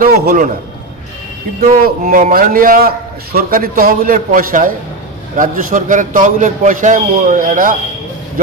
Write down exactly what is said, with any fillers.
তো হলো না, কিন্তু মাননীয় সরকারি তহবিলের পয়সায়, রাজ্য সরকারের তহবিলের পয়সায় এরা